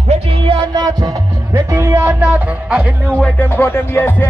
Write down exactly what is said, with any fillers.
Ready or not, ready or not. Anywhere them go, them yes,